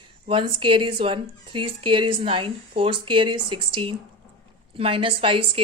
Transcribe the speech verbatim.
one square is one, three square is nine, four square is sixteen, minus five square